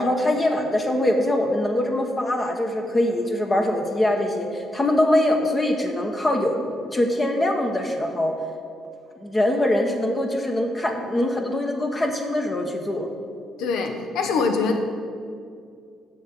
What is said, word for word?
然后他夜晚的生活也不像我们能够这么发达，就是可以就是玩手机啊这些，他们都没有，所以只能靠有就是天亮的时候，人和人是能够就是能看能很多东西能够看清的时候去做。对，但是我觉得